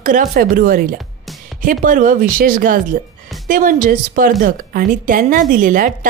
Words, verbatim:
अकरा फेब्रुवारीला हे पर्व विशेष गाजलं ते म्हणजे स्पर्धक आणि त्यांना दिलेला